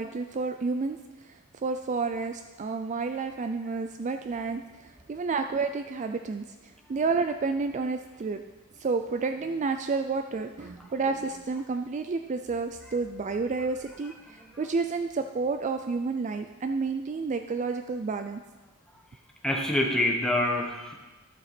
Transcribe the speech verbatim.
vital for humans, for forests, uh, wildlife animals, wetlands, even aquatic habitats. They all are dependent on its thrill. So, protecting natural water would have system completely preserves the biodiversity, which is in support of human life and maintain the ecological balance. Absolutely. The